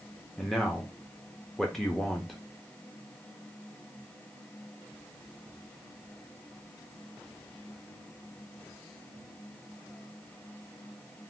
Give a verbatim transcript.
And now, what do you want?